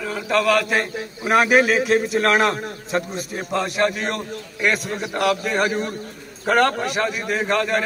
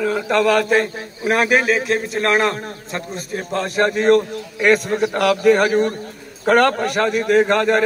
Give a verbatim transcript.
वास्ते उन्होंने लेखे विच लाना। सतगुरु सच्चे पातशाह जीओ इस वक्त आप दे हजूर कड़ा प्रशादी दे गा जा